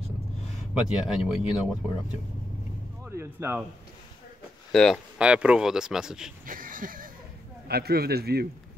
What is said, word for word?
accent. But yeah, anyway, you know what we're up to. Audience now. Yeah, I approve of this message. I approve of this view.